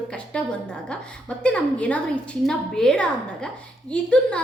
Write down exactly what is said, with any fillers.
ಕಷ್ಟ ಬಂದಾಗ ಮತ್ತು ನಮ್ಗೆ ಏನಾದರೂ ಈ ಚಿನ್ನ ಬೇಡ ಅಂದಾಗ ಇದನ್ನು